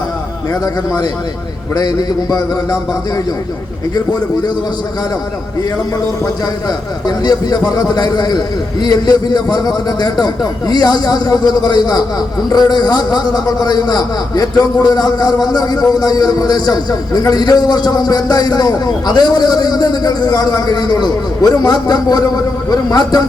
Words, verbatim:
നേതാക്കന്മാരെ ഇവിടെ എനിക്ക് മുമ്പ് ഇവരെല്ലാം പറഞ്ഞു കഴിഞ്ഞു. എങ്കിൽ പോലും ഇരുപത് വർഷക്കാലം ഈ എളമ്പള്ളൂർ പഞ്ചായത്ത് എൽ ഡി എഫിന്റെ ഭരണത്തിലായിരുന്നെങ്കിൽ ഈ എൽ ഡി എഫിന്റെ ഭരണത്തിന്റെ നേട്ടം ഈ ആശാദ്രോഗ് എന്ന് പറയുന്ന കുണ്ട്രയുടെ ഹാർട്ട് നമ്മൾ പറയുന്ന ഏറ്റവും കൂടുതൽ ആൾക്കാർ വന്നിറങ്ങി പോകുന്ന ഈ ഒരു പ്രദേശം നിങ്ങൾ ഇരുപത് വർഷം മുമ്പ് എന്തായിരുന്നു അതേപോലെ തന്നെ ഇന്ന് നിങ്ങൾക്ക് കാണുവാൻ കഴിയുന്നുള്ളൂ. ഒരു മാറ്റം പോലും ഒരു മാറ്റം